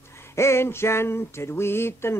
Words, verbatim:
Enchanted with the